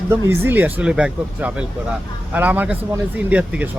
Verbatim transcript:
একদম ইজিলি আসলে Bangkok travel করা। আর আমার কাছে মনে হচ্ছে ইন্ডিয়ার থেকে